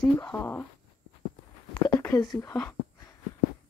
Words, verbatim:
Kazuha. Kazuha.